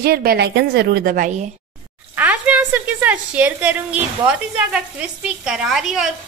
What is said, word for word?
Bell icon जरूर दबाइए। आज मैं आप सबके साथ शेयर करूंगी बहुत ही ज्यादा क्रिस्पी, करारी और